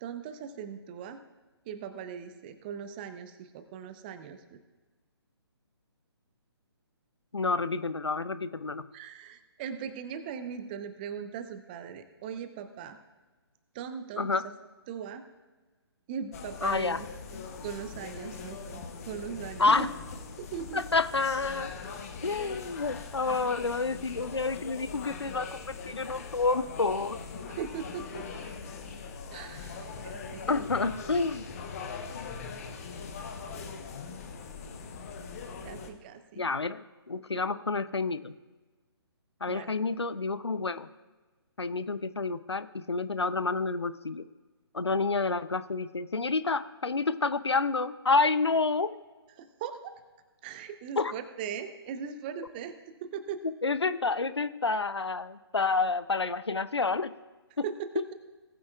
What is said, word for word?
¿Tonto se acentúa? Y el papá le dice, con los años, hijo, con los años. No, repítemelo, a ver, repítemelo. El pequeño Jaimito le pregunta a su padre, oye papá, ¿tonto Ajá. se acentúa? Y el papá ah, le dice, con los años, con los años. Ah. Oh, le va a decir, o sea, que le dijo que se va a convertir en un tonto. Casi, casi. Ya, a ver, sigamos con el Jaimito. A ver, Jaimito dibuja un huevo. Jaimito empieza a dibujar y se mete la otra mano en el bolsillo. Otra niña de la clase dice, señorita, Jaimito está copiando. ¡Ay, no! Eso es fuerte, ¿eh? Eso es fuerte. Ese está, ese está, está para la imaginación.